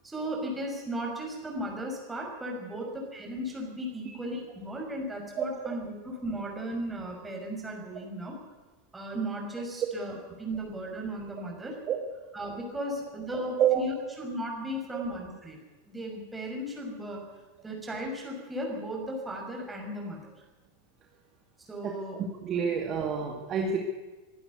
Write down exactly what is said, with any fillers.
So it is not just the mother's part, but both the parents should be equally involved, and that's what a lot of modern uh, parents are doing now. Uh, not just uh, putting the burden on the mother, uh, because the fear should not be from one side. The parent should, uh, the child should fear both the father and the mother. So Absolutely, uh, I feel.